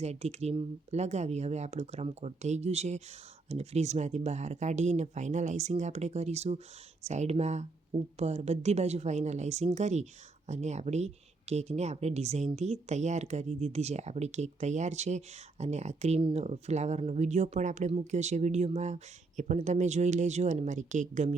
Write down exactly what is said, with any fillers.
ઝેડથી cream લગાવી હવે આપણું ક્રમ કોટ થઈ ગયું છે અને ફ્રીઝમાંથી બહાર કાઢીને ફાઇનલ આઇસિંગ આપણે કરીશું. સાઈડમાં ઉપર બધી બાજુ ફાઇનલ આઇસિંગ કરી અને આપણી કેકને આપણે ડિઝાઇનથી તૈયાર કરી દીધી છે. આપણી કેક તૈયાર છે અને આ ક્રીમનો ફ્લાવરનો વિડીયો પણ આપણે મૂક્યો છે વિડીયોમાં, એ પણ તમે જોઈ લેજો. અને મારી કેક ગમી